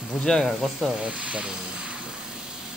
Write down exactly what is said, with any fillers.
무지하게 긁었어 진짜로.